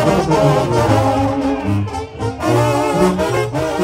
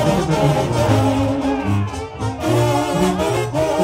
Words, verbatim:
(no speech)